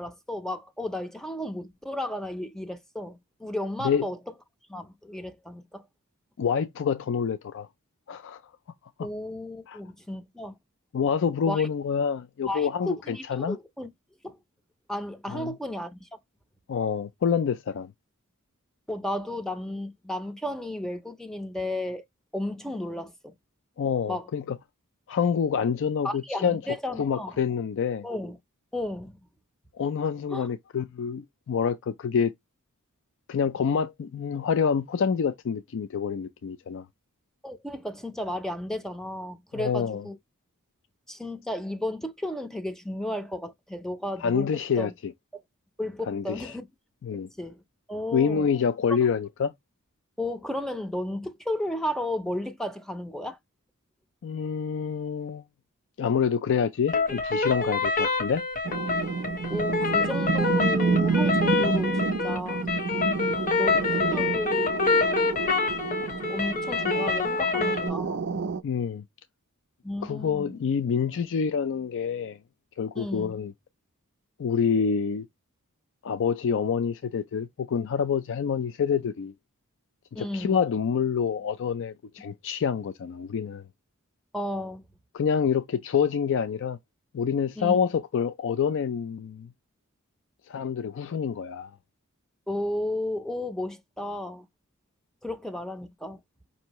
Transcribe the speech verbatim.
몰랐어. 막, 어, 나 이제 한국 못 돌아가나 이- 이랬어. 우리 엄마 아빠 내 어떡하나 이랬다니까. 와이프가 더 놀래더라. 오, 진짜. 와서 와이, 물어보는 거야. 여보, 한국 와이프분이 괜찮아? 한국 분이셨어? 아니, 아, 어, 한국 분이 아니셔? 어, 폴란드 사람. 어, 나도 남, 남편이 외국인인데 엄청 놀랐어. 어, 막 그러니까 한국 안전하고 말이 치안 안 좋고 막 되잖아. 그랬는데 어, 어. 어느 한순간에 그 뭐랄까 그게 그냥 겉만 화려한 포장지 같은 느낌이 돼버린 느낌이잖아. 어, 그러니까 진짜 말이 안 되잖아. 어, 그래가지고 진짜 이번 투표는 되게 중요할 것 같아. 너가 누굴 반드시 뽑던, 해야지. 누굴 뽑던. 반드시. 음, 그치? 오, 의무이자 권리라니까. 오, 그러면 넌 투표를 하러 멀리까지 가는 거야? 음, 아무래도 그래야지. 한 두 시간 가야 될 것 같은데? 오, 그 정도로 할 정도로 진짜 너는 투표를 엄청 중요하게 생각하는구나. 음, 그거, 음, 이 민주주의라는 게 음, 결국은 우리 아버지, 어머니 세대들 혹은 할아버지, 할머니 세대들이 진짜 피와 음, 눈물로 얻어내고 쟁취한 거잖아, 우리는. 어, 그냥 이렇게 주어진 게 아니라 우리는 음, 싸워서 그걸 얻어낸 사람들의 후손인 거야. 오, 오, 멋있다. 그렇게 말하니까.